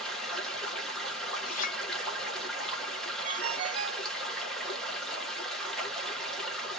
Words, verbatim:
(no speech)